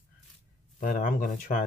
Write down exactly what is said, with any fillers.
But I'm going to try